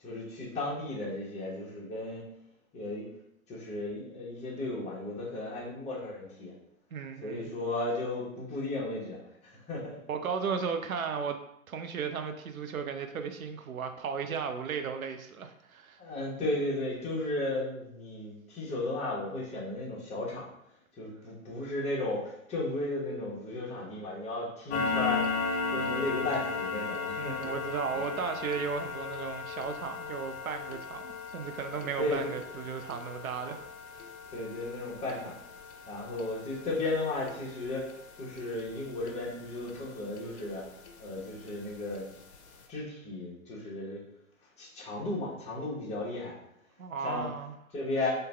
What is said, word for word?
就是去当地的这些，就是跟呃就是呃一些队伍吧，有的可能还跟陌生人踢，所以嗯嗯，说就不固定位置。我高中的时候看我同学他们踢足球，感觉特别辛苦啊，跑一下午累都累死了。嗯，对对对，就是你踢球的话，我会选择那种小场，就是不不是那种正规的那种足球场地吧，你要踢一圈儿都能累个半死的那嗯，我知道，我大学也有很多那种小场，就半个场，甚至可能都没种。有半个对足球场那么大的。对，就是那种半场。然后这这边的话，其实就是英国这边踢球的风格就是呃就是那个肢体就是强度嘛，强度比较厉害。像啊。这边